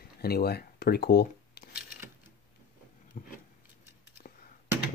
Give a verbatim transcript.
Anyway, pretty cool.